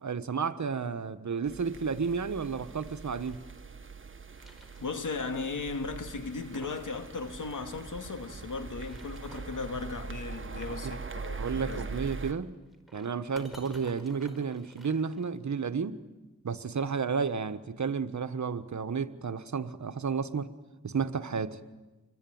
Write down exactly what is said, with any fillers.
آه، سمعت آه، ب- لسه ليك في القديم يعني ولا بطلت تسمع قديم؟ بص يعني ايه مركز في الجديد دلوقتي اكتر وخصوصا مع عصام صوصه، بس برضه ايه كل فتره كده برجع ايه اللي هي بسيط اقول لك الناس دي. اغنيه كده. يعني انا مش عارف انت برضه، هي قديمه جدا يعني مش جيلنا احنا الجيل القديم، بس صراحه رايقه يعني بتتكلم بطريقه حلوه قوي. اغنيه حسن حسن الاسمر اسمها كتاب حياتي.